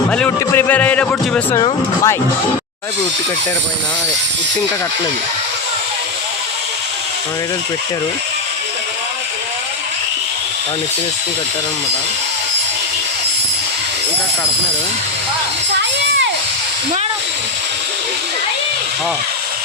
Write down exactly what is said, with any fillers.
మళ్ళీ ఉట్టి ప్రిపేర్ అయ్యేటప్పుడు చూపిస్తాను. బాయ్. ఇప్పుడు ఉట్టి కట్టారు పైన, ఉట్టి ఇంకా కట్టలేదు, ఏదో పెట్టారు, నిచ్చి వేసుకుని కట్టారనమాట. ఇంకా కడుతున్నారు.